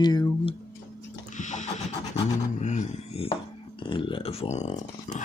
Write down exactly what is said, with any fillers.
eleven.